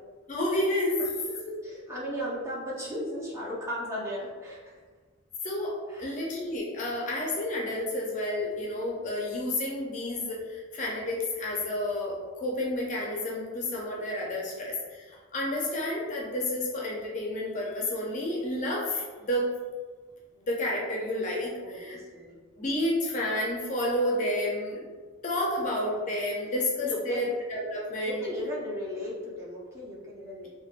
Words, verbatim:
Oh, yes. I mean, yeah, Amitabh Bachchan and Shah Rukh Khans are there. So literally, uh, I have seen adults as well, you know, uh, using these fanatics as a coping mechanism to somewhat their other stress. Understand that this is for entertainment purpose only. Love the the character you like, be it fan, follow them, talk about them, discuss You their can you development. can even relate to them, okay? You can even